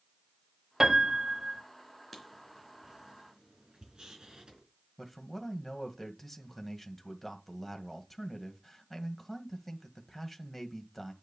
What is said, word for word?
But from what I know of their disinclination to adopt the latter alternative, I am inclined to think that the passion may be di-